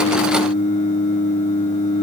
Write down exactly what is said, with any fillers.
(no speech)